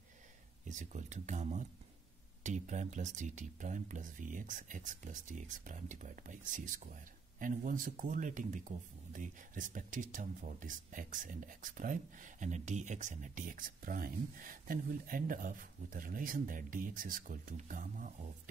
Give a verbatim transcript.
is equal to gamma t prime plus dt prime plus vx x plus dx prime divided by c square. And once correlating the, the respective term for this x and x prime and a dx and a dx prime, then we'll end up with a relation that dx is equal to gamma of